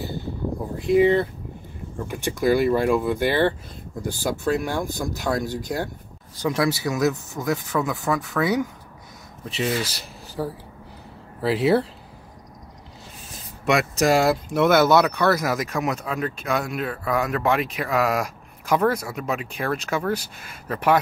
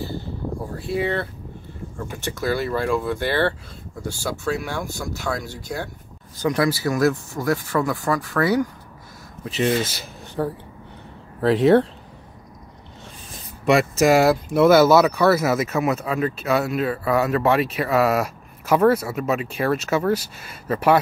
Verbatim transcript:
over here, or particularly right over there where the subframe mounts. Sometimes you can. Sometimes you can lift, lift from the front frame, which is sorry, right here. But uh, know that a lot of cars now, they come with under uh, under uh, underbody uh, covers, underbody carriage covers. They're plastic.